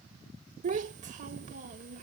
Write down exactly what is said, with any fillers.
Mutter'n.